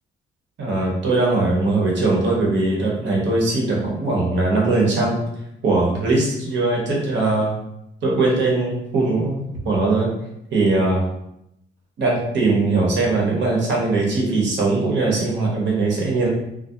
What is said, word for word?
Ờ, tôi đang hỏi một hợp với trường của tôi bởi vì đợt này tôi xin được học bổng là năm mươi phần trăm của Leeds United, ờ, tôi quên tên full của nó rồi. Thì ờ, đang tìm hiểu xem là nếu mà sang bên đấy chi phí sống cũng như là sinh hoạt ở bên đấy sẽ như